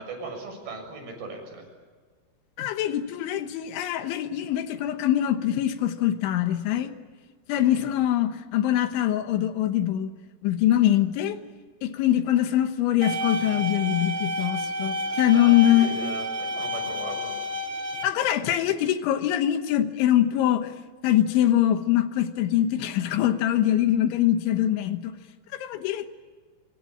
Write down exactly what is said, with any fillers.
Quando sono stanco mi metto a leggere. Ah, vedi, tu leggi, eh, vedi, io invece quando cammino preferisco ascoltare, sai? Cioè mi sono abbonata a Aud- Audible ultimamente e quindi quando sono fuori ascolto audiolibri piuttosto. Cioè non... Ah, vedi, eh, non ho mai provato. Ma guarda, cioè io ti dico, io all'inizio ero un po', sai, dicevo, ma questa gente che ascolta audiolibri magari mi ci addormento. Però devo dire